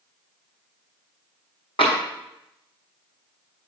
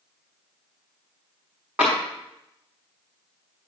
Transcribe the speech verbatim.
(no speech)